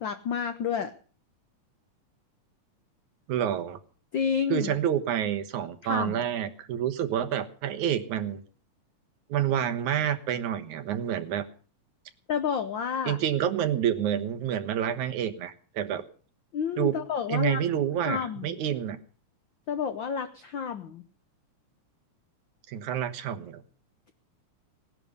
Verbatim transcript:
รักมากด้วย เหรอ? จริง คือฉันดูไป สอง ตค่อนแระ ก คือรู้สึกว่าแบบพระเอกมัน มันวางมากไปหน่อยอะ มันเหมือนแบบ จะบอกว่า จริง ๆ ก็มัน ด เหมือน เหมือนมันรักนางเอกนะ แต่แบบอืม ดูจะบอกวย่ัางไงรัไกฉม่รู้อะ ่ไม่อินน่ะ ำ จะบอกว่ารักฉ่ำ ถึงขั้นรักฉ่ำเลยเหรอ?